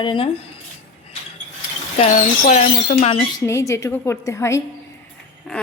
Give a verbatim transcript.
পারে না, কারণ করার মতো মানুষ নেই, যেটুকু করতে হয়